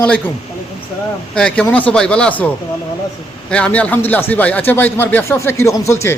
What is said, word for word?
আসসালামু আলাইকুম। কেমন আছো ভাই? ভালো আছো? আমি আলহামদুলিল্লাহ আছি ভাই। আচ্ছা ভাই, তোমার ব্যবসা ব্যবসা কিরকম চলছে?